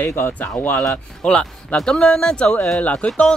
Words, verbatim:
呢個爪哇啦。好啦，嗱咁樣咧就誒嗱佢當